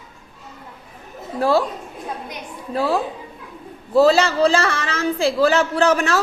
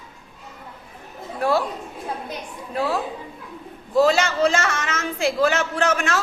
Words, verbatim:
No no गोला गोला आराम से गोला पूरा बनाओ।